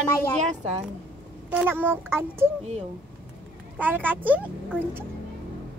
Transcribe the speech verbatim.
Biasan. Nak mau kancing? Iya. Dari kecil kunci.